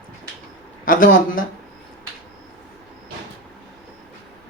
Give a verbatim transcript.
అర్థమవుతుందా?